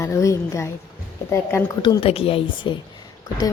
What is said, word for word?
আর রহিম গাই এটা কান কুটুম তাকি আইছে।